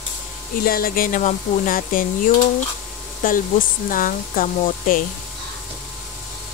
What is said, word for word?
ilalagay naman po natin yung talbos ng kamote.